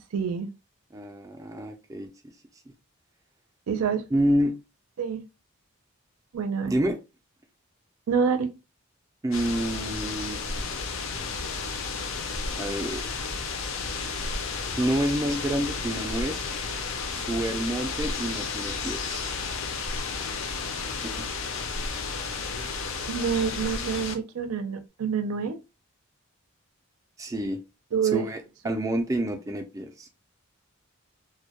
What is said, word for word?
Sì, Ah, ok, sí, sí, sí. sí, ¿sabes? Mm, Sí. Bueno, dale. dime. No, dale. Mm, a ver. No es más grande que una nuez, sube al monte y no tiene pies. No es más grande que una, nu- una nuez. Sí, Sube. sube al monte y no tiene pies.